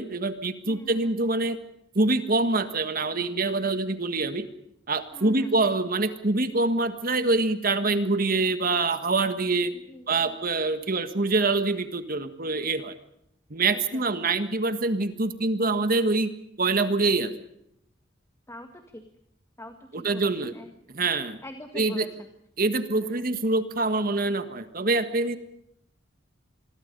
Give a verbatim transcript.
এবার বিদ্যুৎটা কিন্তু মানে খুবই কম মাত্রায়, মানে আমাদের ইন্ডিয়ার কথা যদি বলি আমি, খুবই কম মানে খুবই কম মাত্রায় ওই টারবাইন ঘুরিয়ে বা হাওয়ার দিয়ে বা কি বলে সূর্যের আলো দিয়ে বিদ্যুৎ এ হয়। ম্যাক্সিমাম নাইনটি পার্সেন্ট বিদ্যুৎ কিন্তু আমাদের ওই কয়লা পুড়িয়েই আছে। তাও তো ঠিক, তাও তো ওটার জন্য হ্যাঁ, এতে প্রকৃতির সুরক্ষা আমার মনে হয় না হয়। তবে একটা